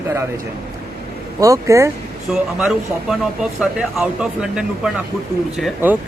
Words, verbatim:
કરાવે છે. ઓકે. સો અમારું હોપ એન્ડ હોપ ઓફ સાથે આઉટ ઓફ લંડન નું પણ આખું ટૂર છે. ઓકે.